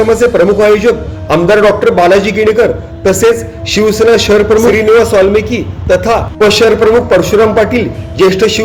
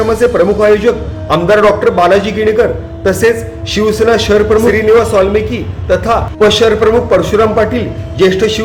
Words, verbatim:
कार्यक्रमाचे प्रमुख आयोजक आमदार डॉक्टर बालाजी केणेकर तसेच शिवसेना शहर प्रमुख श्रीनिवास वाल्मिकी तथा व शहर प्रमुख परशुराम पाटील, ज्येष्ठ